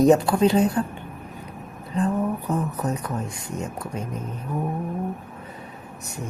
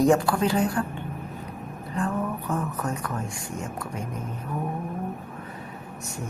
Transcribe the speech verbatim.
เสียบเข้าไปเลยครับแล้วก็ค่อยๆเสียบเข้าไปในหูเสี